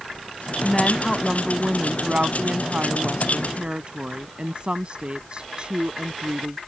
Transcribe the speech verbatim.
Men outnumber women throughout the entire Western Territory, in some states two and three to